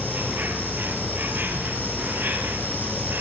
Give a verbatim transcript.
(no speech)